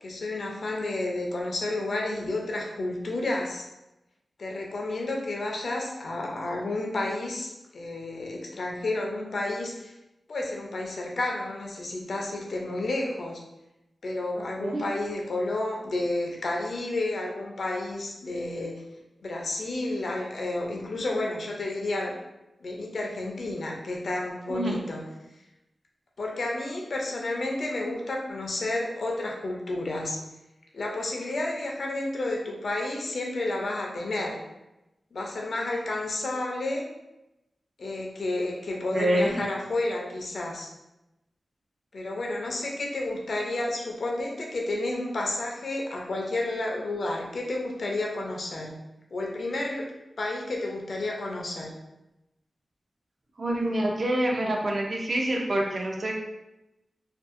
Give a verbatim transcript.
que soy una fan de, de conocer lugares y otras culturas, te recomiendo que vayas a, a algún país eh, extranjero, algún país, puede ser un país cercano, no necesitas irte muy lejos, pero algún país de Colom- del Caribe, algún país de Brasil, eh, incluso, bueno, yo te diría, venite a Argentina, que es tan bonito. Porque a mí personalmente me gusta conocer otras culturas. La posibilidad de viajar dentro de tu país siempre la vas a tener. Va a ser más alcanzable eh, que, que poder Sí. viajar afuera, quizás. Pero bueno, no sé qué te gustaría, suponete que tenés un pasaje a cualquier la- lugar, ¿qué te gustaría conocer? O el primer país que te gustaría conocer. Uy, mira que me la pones difícil porque no estoy